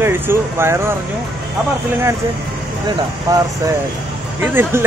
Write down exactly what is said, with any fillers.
കഴിച്ചു, വയറ് പറഞ്ഞു. ആ പാർസലും കാണിച്ച് ഇതേട്ടാ പാർസൽ ഇതില്ല.